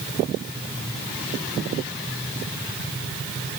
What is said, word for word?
(no speech)